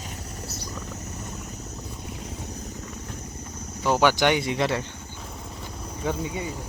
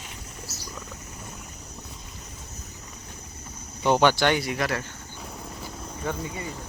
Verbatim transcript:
તો પાછા આવી છે ઘરે. ઘરની કેવી છે?